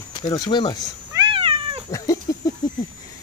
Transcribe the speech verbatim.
Pero sube más.